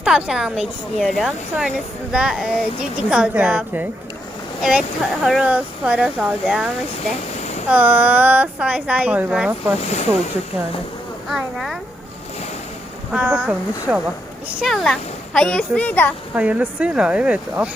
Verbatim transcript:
Tavşan almayı düşünüyorum. Sonrasında e, civcik alacağım. Erkek. Evet, horoz, horoz alacağım işte. Ooo, say say bitmez. Hayvanat bahçesi olacak yani. Aynen. Hadi Aa. bakalım inşallah. İnşallah. Hayırlısıyla. Hayırlısıyla evet. Aferin.